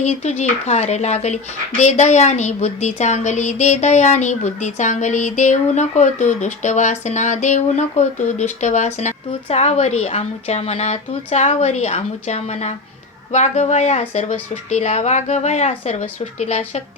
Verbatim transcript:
ही तुझी फार लागली, दे दयानी बुद्धी चांगली, दे दयानी बुद्धी चांगली. देऊ नको तू दुष्ट वासना, देऊ नको तू दुष्ट वासना. तू चावरी आमुच्या मना, तू चावरी आमुच्या मना. वागवया सर्व सृष्टीला, वागवया सर्व सृष्टीला. शक्ती